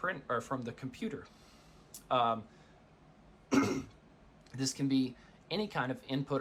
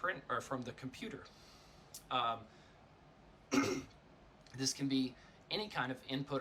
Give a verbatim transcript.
print or from the computer. Um, this can be any kind of input